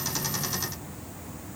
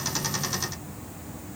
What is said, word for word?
(no speech)